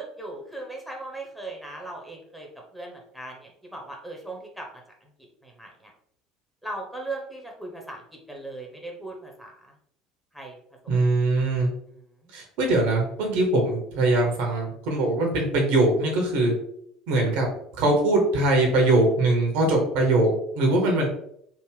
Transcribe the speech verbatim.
อยู่คือไม่ใช่ว่าไม่เคยนะเราเองเคยกับเพื่อนเหมือนกันอย่างที่บอกว่าเออช่วงที่กลับมาจากอังกฤษใหม่ๆอะเราก็เลือกที่จะคุยภาษาอังกฤษกันเลยไม่ได้พูดภาษาไทยผสมอืมอือฮึเฮ้ยเดี๋ยวนะเมื่อกี้ผมพยายามฟังคุณบอกว่ามันเป็นประโยคนี่ก็คือเหมือนกับเขาพูดไทยประโยคหนึ่งพอจบประโยคหรือว่ามันมัน